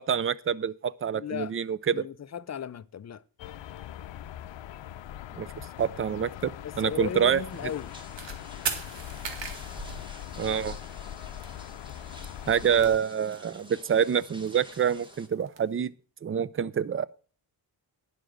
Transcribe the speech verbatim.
على مكتب، بتتحط على كومودين وكده. بتتحط على مكتب، لا مش بتتحط على مكتب. انا كنت رايح اه حاجة بتساعدنا في المذاكرة، ممكن تبقى حديد وممكن تبقى